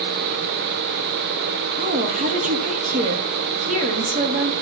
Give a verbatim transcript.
Oh, how did you get here? Here in so remote